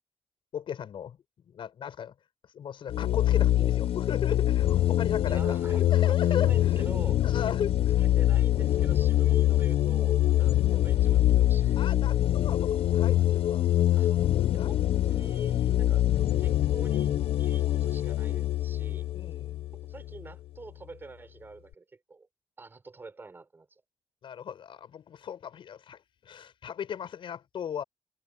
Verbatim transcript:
オッケーさんの、な、なんすか、もうそれ、格好つけなくていいですよ。他になんかないか。ないですけど、見てないんですけど、渋いので言うと、納豆が一番いいかもしれない。あ、納豆は僕、大好きですわ。なんか、健康にいいことしかないですし、うん、最近納豆食べてない日があるだけで結構、あ、納豆食べたいなってなっちゃう。なるほど。僕もそうかもしれない。食べてますね、納豆は。